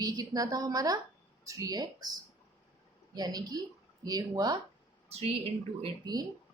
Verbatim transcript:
b कितना था हमारा थ्री एक्स, यानी कि ये हुआ थ्री इंटू एटीन